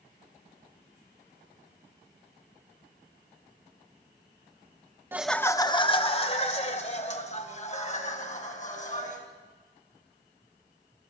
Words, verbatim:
(no speech)